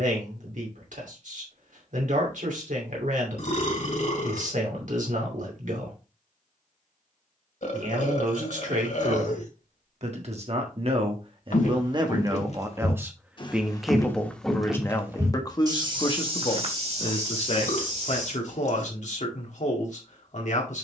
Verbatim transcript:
vain the bee protests, then darts her sting at random. The assailant does not let go. The animal knows its trade thoroughly, but it does not know and will never know aught else, being incapable of originality. The recluse pushes the ball, that is to say, plants her claws into certain holes on the opposite